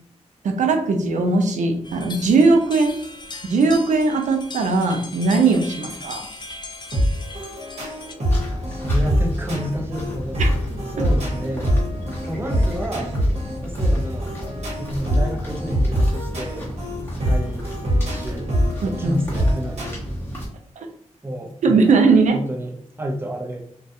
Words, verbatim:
宝くじをもしあのじゅうおくえんじゅうおくえん当たったら何をしますか？それは結構難しいですけど、そうですね。まずはそうだな、大学いちねん入学して大学に行きますね。もう無難にね。本当にありとあらゆる